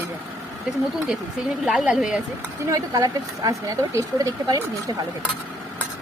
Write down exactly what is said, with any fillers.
এটা হচ্ছে নতুন তেঁতুল, সেই জন্য একটু লাল লাল হয়ে গেছে, সেই জন্য হয়তো কালারটা আসবে না, তবে টেস্ট করে দেখতে পারেন, জিনিসটা ভালো খেতে।